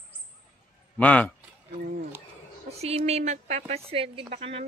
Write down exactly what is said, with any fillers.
Ma. Mm. Kasi may magpapasweldo baka mamaya.